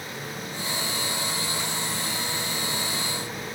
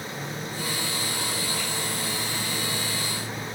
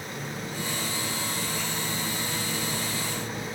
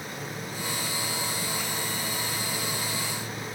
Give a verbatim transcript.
(no speech)